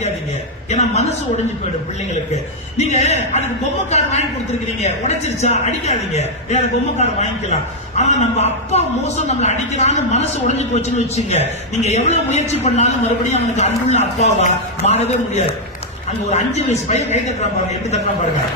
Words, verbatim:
ஏன்னா மனசு உடைஞ்சு போயிடும் பிள்ளைங்களுக்கு. நீங்க அதுக்கு பொம்மை கார் வாங்கி கொடுத்துருக்கீங்க, உடைச்சிருச்சா அடிக்காதீங்க, வேற பொம்மை கார் வாங்கிக்கலாம். ஆனா நம்ம அப்பா மோசம் நம்மளை அடிக்கிறான்னு மனசு உடைஞ்சு போச்சுன்னு வச்சுங்க, நீங்க எவ்வளவு முயற்சி பண்ணாலும் மறுபடியும் அவனுக்கு அன்புள்ள அப்பாவா மாறவே முடியாது. அங்க ஒரு அஞ்சு வயசு பையன் கை தட்டுறான் பாருங்க, எப்படி தட்டுறான் பாருங்க.